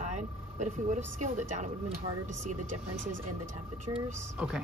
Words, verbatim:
side, but if we would have scaled it down, it would have been harder to see the differences in the temperatures. Okay.